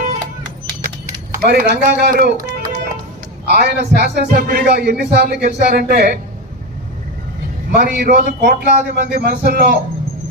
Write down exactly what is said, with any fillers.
మరి రంగా గారు ఆయన శాసనసభ్యుడిగా ఎన్నిసార్లు గెలిచారంటే మరి ఈ రోజు కోట్లాది మంది మనసుల్లో